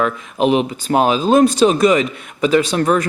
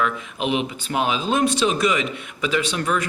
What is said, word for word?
are a little bit smaller. The loom's still good, but there's some versions